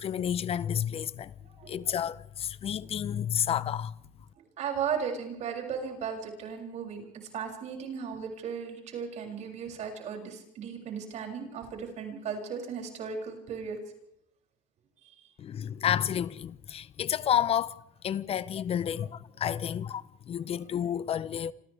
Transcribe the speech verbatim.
discrimination and displacement. It's a sweeping saga. I've heard it incredibly well written and moving. It's fascinating how literature can give you such a dis- deep understanding of a different cultures and historical periods. Absolutely. It's a form of empathy building, I think. You get to uh, live